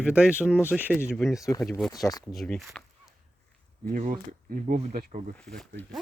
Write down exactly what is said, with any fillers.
Wydaje, że on może siedzieć, bo nie słychać było trzasku drzwi. Nie było, nie było wydać kogoś, kto tak idzie.